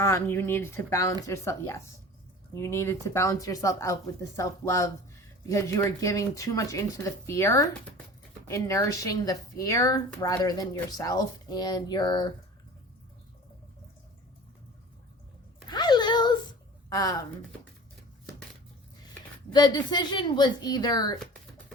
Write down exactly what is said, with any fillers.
Um, you needed to balance yourself. Yes. You needed to balance yourself out with the self-love because you were giving too much into the fear and nourishing the fear rather than yourself and your... Hi, Lils! Um, the decision was either